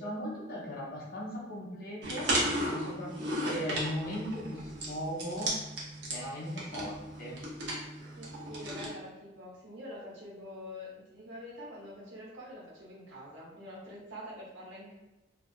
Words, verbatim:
C'è un modulo che era abbastanza completo e soprattutto aveva un momento di sfogo veramente forte. Sì, non era la kickboxing. Io la facevo, ti dico la verità, quando facevo il core lo facevo in casa. Mi ero attrezzata per farla in casa.